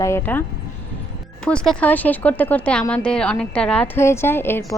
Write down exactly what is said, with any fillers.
এটা ফুচকা খাওয়া শেষ করতে করতে আমাদের অনেকটা রাত হয়ে যায়। এরপর